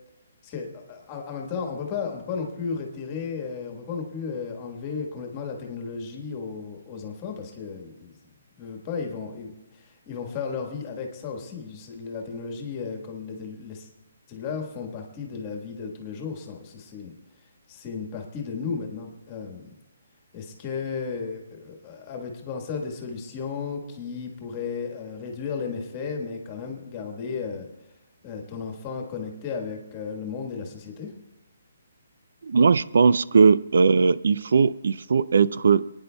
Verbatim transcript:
Parce qu'en en même temps, on peut pas, on peut pas non plus retirer, euh, on peut pas non plus euh, enlever complètement la technologie aux, aux enfants parce que je veux pas, ils vont, ils, ils vont faire leur vie avec ça aussi. La technologie, euh, comme les, les cellulaires, font partie de la vie de tous les jours. C'est une, c'est une partie de nous maintenant. Euh, Est-ce que euh, avais-tu pensé à des solutions qui pourraient euh, réduire les méfaits, mais quand même garder euh, euh, ton enfant connecté avec euh, le monde et la société? Moi, je pense que euh, il faut, il faut être